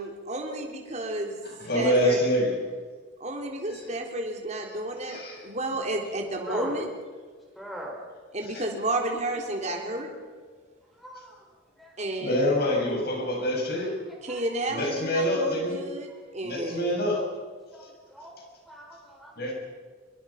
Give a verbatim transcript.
Only because Stafford, only because Stafford is not doing that well at, at the moment, and because Marvin Harrison got hurt, and but everybody give a fuck about that shit. Keenan Allen next man up, nigga. Next man up. Yeah.